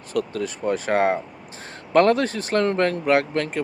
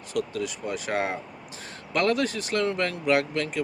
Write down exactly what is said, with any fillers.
ছত্রিশ পয়সা। বাংলাদেশ ইসলামী ব্যাংক ব্র্যাক ব্যাংকে